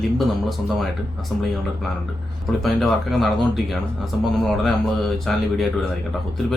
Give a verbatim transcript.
Limb നമ്മൾ സ്വന്തമായിട്ട് assemble ചെയ്യാനുള്ള ഒരു പ്ലാൻ ഉണ്ട്. അപ്പോൾ ഇപ്പോൾ അതിൻ്റെ വർക്കൊക്കെ നടന്നുകൊണ്ടിരിക്കുകയാണ്. ആ സംഭവം നമ്മൾ ഉടനെ നമ്മൾ ചാനൽ വീഡിയോ ആയിട്ട് വരുന്നതായിരിക്കും കേട്ടോ. ഒത്തിരി